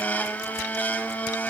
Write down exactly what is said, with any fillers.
(no speech)